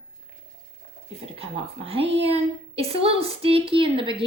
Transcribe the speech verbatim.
if it'll come off my hand. It's a little sticky in the beginning.